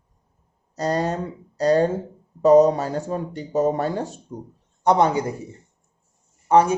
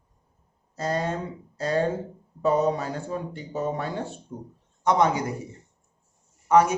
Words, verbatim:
M L power minus one T power minus two. अब आगे देखिए, आगे